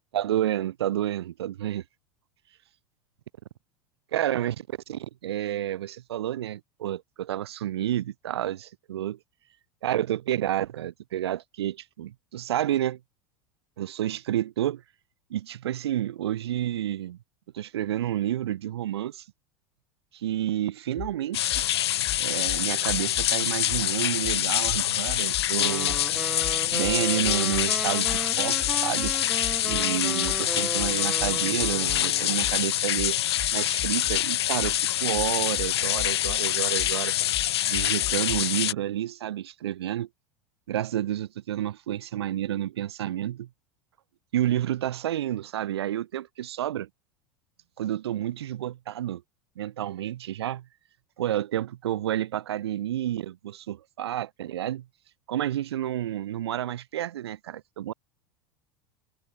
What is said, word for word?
Tá doendo, tá doendo, tá doendo. Cara, mas tipo assim, é, você falou, né, pô, que eu tava sumido e tal, isso e aquilo outro. Cara, eu tô pegado, cara, eu tô pegado porque, tipo, tu sabe, né, eu sou escritor e, tipo assim, hoje eu tô escrevendo um livro de romance que finalmente é, minha cabeça tá imaginando legal agora, eu tô bem ali no, no estado de foco, sabe? E eu tô sentando ali na cadeira, botando minha cabeça ali na escrita, e cara, eu fico horas, horas, horas, horas, horas, digitando um livro ali, sabe? Escrevendo. Graças a Deus eu tô tendo uma fluência maneira no pensamento, e o livro tá saindo, sabe? E aí o tempo que sobra, quando eu tô muito esgotado mentalmente já, pô, é o tempo que eu vou ali pra academia, vou surfar, tá ligado? Como a gente não, não mora mais perto, né, cara?